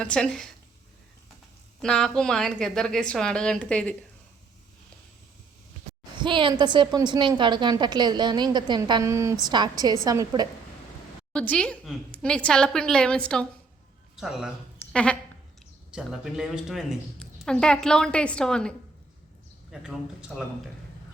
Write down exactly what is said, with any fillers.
నచ్చని నాకు మా ఆయనకి ఇద్దరికి ఇష్టం అడుగంటితే ఇది ఎంతసేపు ఉంచినా ఇంకా అడుగంటట్లేదు అని ఇంకా తింటాను స్టార్ట్ చేసాం ఇప్పుడే. బుజ్జి నీకు చల్లపిండిలో ఏమి ఇష్టం? చల్ల చల్లపిండిలో ఏమి ఇష్టమైంది అంటే ఎట్లా ఉంటే ఇష్టం అని. ఎట్లా ఉంటే చల్లగా ఉంటాయి.